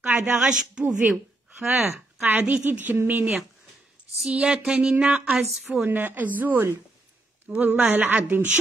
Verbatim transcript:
قاعدة غاش بوفيو خاه قاعديتي تكميني سياتنينا أزفون أزول والله العظيم.